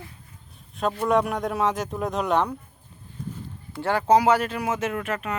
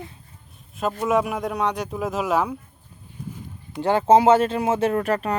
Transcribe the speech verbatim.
সবগুলো আপনাদের মাঝে তুলে ধরলাম। যারা কম বাজেটের মধ্যে রোটার